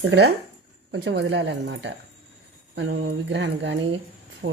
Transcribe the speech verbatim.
ఇక్కడ కొంచెం వదలాలన్నమాట. మనం విగ్రహానికి కానీ